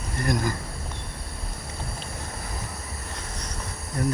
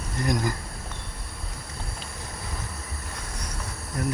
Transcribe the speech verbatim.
Ayan o.